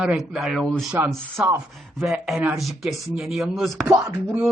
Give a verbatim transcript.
renklerle oluşan saf ve enerjik Gessing'in yalnız pat vuruyor.